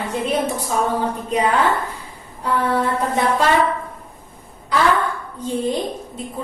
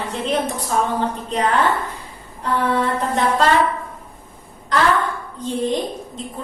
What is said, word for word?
Jadi untuk soal nomor tiga, uh, terdapat A, Y dikurang